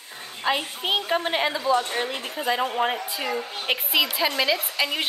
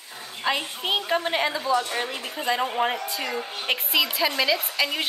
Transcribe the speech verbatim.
I think I'm gonna end the vlog early because I don't want it to exceed ten minutes, and usually